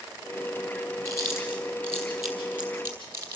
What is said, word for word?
(no speech)